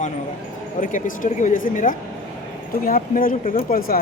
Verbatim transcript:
on होगा और capacitor की वजह से मेरा तो यहाँ मेरा जो ट्रिगर पल्स आ